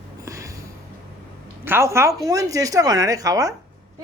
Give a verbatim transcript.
খাও খাও কোন চেষ্টা কর না রে খাওয়া